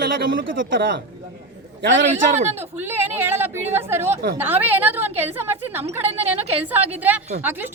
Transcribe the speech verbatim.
ಎಲ್ಲ ಗಮನಕ್ಕೂ ತತ್ತಾರ ಫುಲ್ ಏನು ಹೇಳಲ್ಲ ಪಿಡಿಒ ಸರ್. ನಾವೇ ಏನಾದ್ರು ಒಂದ್ ಕೆಲಸ ಮಾಡ್ಸಿ ನಮ್ ಕಡೆಯಿಂದ ಏನೋ ಕೆಲಸ ಆಗಿದ್ರೆ ಅಟ್ಲೀಸ್ಟ್